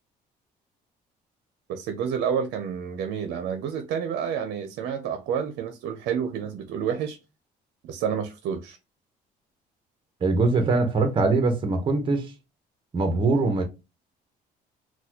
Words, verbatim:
بس الجزء الأول كان جميل. أنا الجزء التاني بقى يعني سمعت أقوال، في ناس تقول حلو وفي ناس بتقول وحش، بس أنا ما شفتوش. الجزء الثاني اتفرجت عليه بس ما كنتش مبهور ومت